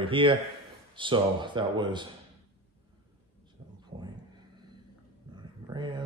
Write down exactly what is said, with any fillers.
here. So that was seven point nine grams.